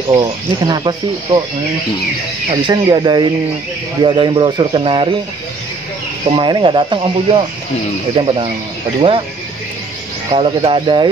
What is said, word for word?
Oh, ini kenapa sih kok hmm. habisan diadain diadain brosur kenari, pemainnya nggak datang Om Pujo. Hmm. Itu yang pertama. Kedua, kalau kita adain